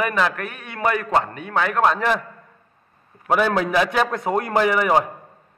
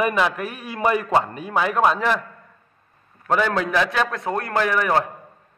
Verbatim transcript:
Đây là cái email quản lý máy các bạn nhé. Và đây mình đã chép cái số email ở đây rồi.